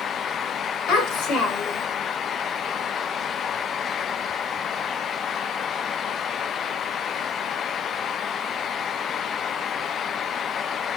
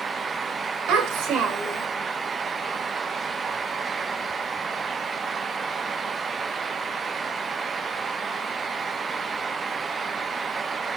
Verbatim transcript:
Outside.